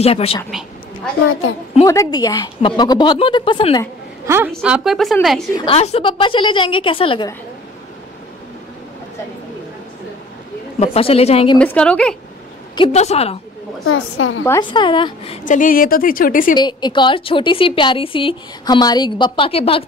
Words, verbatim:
दिया प्रसाद में मोदक मोदक दिया है। पप्पा को बहुत मोदक पसंद है। हाँ आपको ही पसंद है। आज तो पप्पा चले जाएंगे, कैसा लग रहा है? पप्पा चले जाएंगे, मिस करोगे? कितना सारा? बहुत सारा। चलिए ये तो थी छोटी सी, एक और छोटी सी प्यारी सी हमारी बप्पा के भक्त